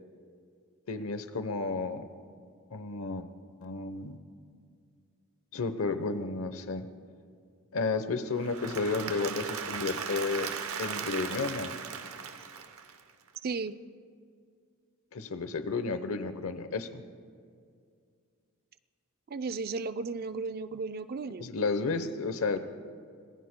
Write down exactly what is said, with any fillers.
Amy es como, oh, um, súper, bueno, no sé. ¿Has visto un episodio donde Wanda se convierte en gruñona? Sí, Que solo dice gruño, gruño, gruño. Eso. yo soy solo gruño, gruño, gruño, gruño. Pues, ¿las ves? O sea,